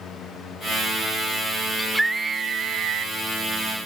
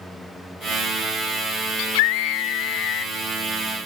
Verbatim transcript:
(no speech)